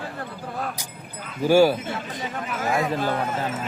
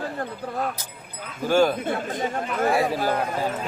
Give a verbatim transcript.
గురు voice ఎట్లా పడతా